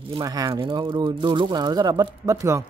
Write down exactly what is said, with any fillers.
Nhưng mà hàng thì nó đôi, đôi lúc là nó rất là bất bất thường.